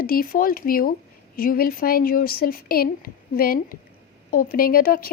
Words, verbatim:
The default view you will find yourself in when opening a document.